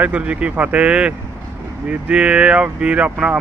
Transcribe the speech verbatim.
वाहिगुरू जी की फतेह। वीर जी ये वीर अपना